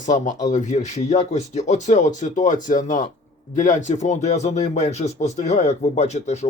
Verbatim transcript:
сама, але в гіршій якості. Оце от ситуація на ділянці фронту. Я за нею менше спостерігаю. Як ви бачите, що